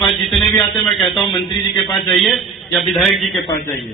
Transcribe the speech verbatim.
जितने भी आते हैं मैं कहता हूँ मंत्री जी के पास जाइए या विधायक जी के पास जाइए।